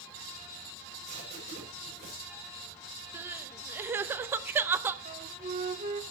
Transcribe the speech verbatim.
(no speech)